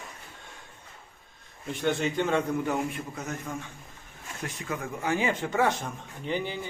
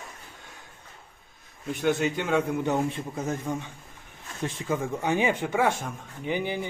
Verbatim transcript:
Myślę, że i tym razem udało mi się pokazać wam coś ciekawego. A nie, przepraszam. Nie, nie, nie.